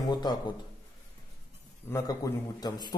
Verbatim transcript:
Вот так вот на какой-нибудь там стол.